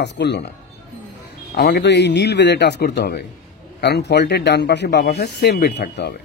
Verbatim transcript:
Touch করলো না, আমাকে তো এই নীল বেজে টাচ করতে হবে, কারণ ফল্টের ডান পাশে বা পাশে সেম বেড থাকতে হবে।